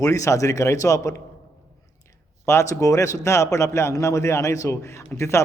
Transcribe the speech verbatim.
होळी साजरी करायचो आपण. पाच गोवऱ्यासुद्धा आपण आपल्या अंगणामध्ये आणायचो आणि तिथं